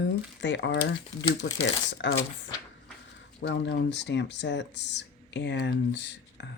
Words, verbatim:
They are duplicates of well-known stamp sets, and uh,